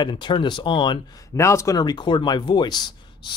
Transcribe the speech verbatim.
and turn this on. Now it's going to record my voice.